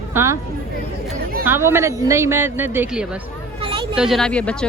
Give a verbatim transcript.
हाँ हाँ वो मैंने नहीं मैंने देख लिया बस। तो जनाब ये बच्चों